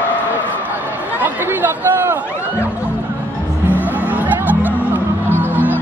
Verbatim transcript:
박수빈 아까